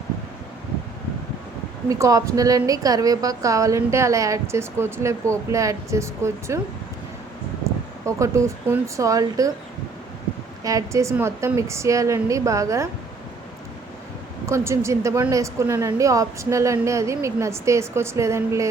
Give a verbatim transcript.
మీకు ఆప్షనల్ అండి. కరివేపాకు కావాలంటే అలా యాడ్ చేసుకోవచ్చు, లేదా పోపులో యాడ్ చేసుకోవచ్చు. ఒక టూ స్పూన్స్ సాల్ట్ యాడ్ చేసి మొత్తం మిక్స్ చేయాలండి బాగా. కొంచెం చింతపండు వేసుకున్నానండి, ఆప్షనల్ అండి, అది మీకు నచ్చితే వేసుకోవచ్చు లేదంటే లేదు.